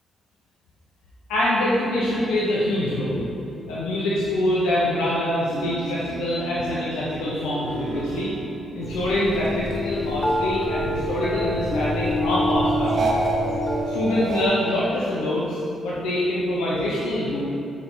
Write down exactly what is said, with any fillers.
And reputation plays a huge role. Uh, music schools and grammars teach classical and semi classical forms rigorously, ensuring that technical mastery and historical understanding are passed down. Students learn not just the notes, but the improvisational loop,